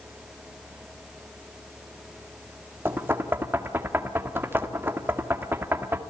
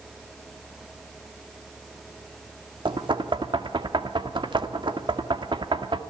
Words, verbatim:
(no speech)